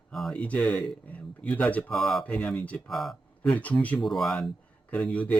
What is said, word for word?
어, 이제 유다 지파와 베냐민 지파를 중심으로 한 그런 유대